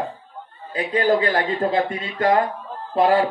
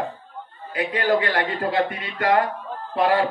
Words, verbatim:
একেলগে লাগি থকা তিনিটা পাৰাৰ